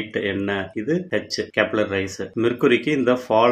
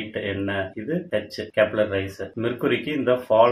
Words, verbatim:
என்ன, இது H Kepler rice. மெர்க்குரிக்கு இந்த ஃபால்